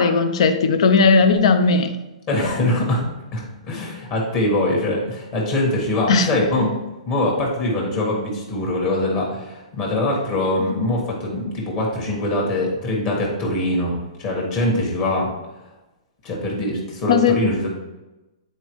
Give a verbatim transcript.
i concetti per rovinare la vita a me. Eh, no. A te poi, cioè, la gente ci va. Sai, mo, mo a parte di fare il gioco a Beach Tour, quelle cose là, ma tra l'altro mo ho fatto tipo quattro cinque date, tre date a Torino, cioè la gente ci va, cioè per dirti, solo ma a se... Torino ci sono